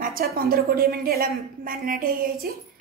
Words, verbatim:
माछ पंद्रह कोड़े मिनट है मैरिनेट हो